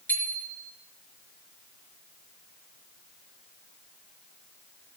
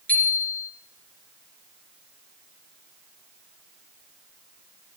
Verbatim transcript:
(no speech)